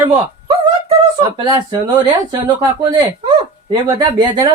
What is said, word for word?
વાત કરો છો? પેલા સનો રે સનો કાકો ને એ બધા બે જણા